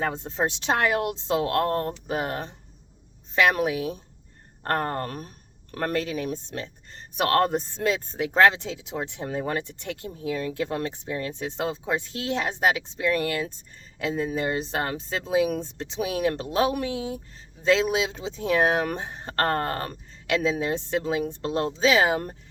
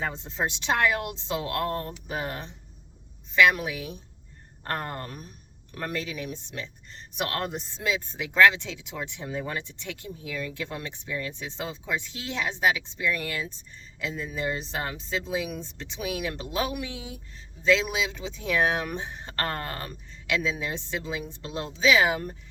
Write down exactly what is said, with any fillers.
I was the first child, so all the family, um, my maiden name is Smith. So all the Smiths, they gravitated towards him. They wanted to take him here and give him experiences. So, of course, he has that experience. And then there's um, siblings between and below me. They lived with him. Um, and then there's siblings below them.